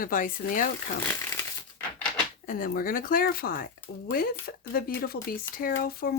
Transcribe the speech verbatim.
advice and the outcome. And then we're going to clarify with the Beautiful Beast Tarot for